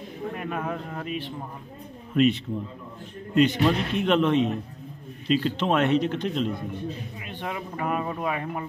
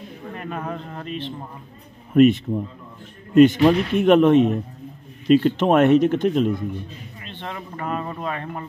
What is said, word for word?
ਮੇਰਾ ਨਾਮ ਹਰੀਸ਼ ਕੁਮਾਰ। ਹਰੀਸ਼ ਕੁਮਾਰ ਹਰੀਸ਼ ਕੁਮਾਰ ਜੀ, ਕੀ ਗੱਲ ਹੋਈ ਹੈ? ਤੁਸੀਂ ਕਿੱਥੋਂ ਆਏ ਸੀ ਤੇ ਕਿੱਥੇ ਚਲੇ ਸੀ? ਸਰ ਪਠਾਨਕੋਟ ਆਏ ਸੀ।